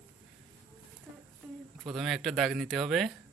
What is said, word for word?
প্রথমে একটা দাগ নিতে হবে।